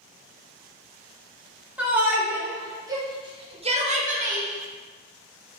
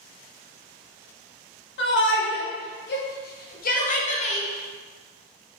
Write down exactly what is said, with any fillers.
Who are you? Get, get away from me!